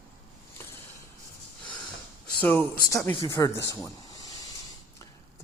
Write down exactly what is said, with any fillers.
So stop me if you've heard this one.